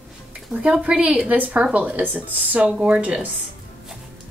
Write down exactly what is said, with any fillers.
Look how pretty this purple is. It's so gorgeous.